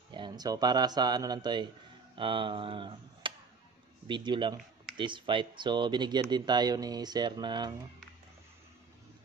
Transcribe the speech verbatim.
Yan. So, para sa ano lang to eh, uh, video lang, this fight. So, binigyan din tayo ni sir ng